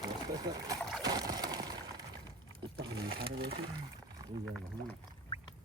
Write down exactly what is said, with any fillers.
Esta con el carro de eso, y ya,